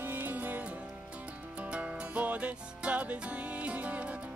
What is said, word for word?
feel, for this love is real.